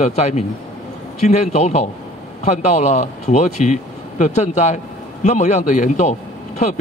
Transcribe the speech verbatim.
的灾民。今天总统看到了土耳其的震灾那么样的严重，特别。